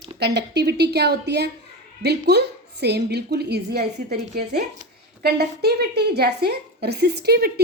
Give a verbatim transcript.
Conductivity क्या होती है, बिल्कुल सेम, बिल्कुल ईजी है। इसी तरीके से कंडक्टिविटी जैसे रेसिस्टिविटी